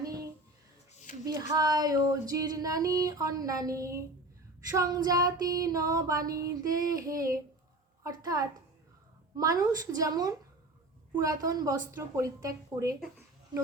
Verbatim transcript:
বিহায় জীর্ণানি অন্নানি সংজাতি নবানি দেহে। অর্থাৎ মানুষ যেমন পুরাতন বস্ত্র পরিত্যাগ করে